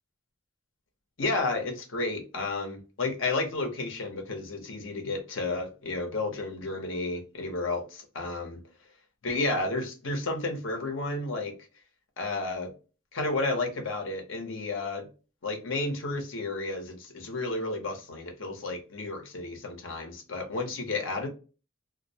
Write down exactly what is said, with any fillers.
Yeah, it's great. Um, like I like the location because it's easy to get to, you know, Belgium, Germany, anywhere else. Um, but yeah, there's there's something for everyone. Like, uh, kind of what I like about it in the uh, like main touristy areas, it's it's really really bustling. It feels like New York City sometimes. But once you get out of